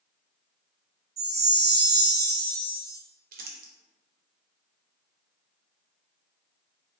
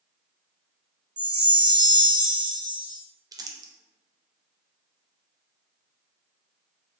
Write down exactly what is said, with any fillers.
(no speech)